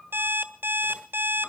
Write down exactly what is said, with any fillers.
(no speech)